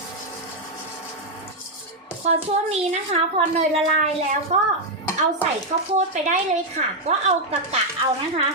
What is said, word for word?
พอช่วงนี้นะคะพอเนยละลายแล้วก็เอาใส่ข้าวโพดไปได้เลยค่ะก็เอากะกะเอานะคะ